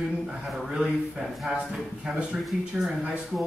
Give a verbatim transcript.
I had a really fantastic chemistry teacher in high school.